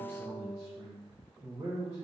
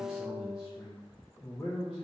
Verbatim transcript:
Where was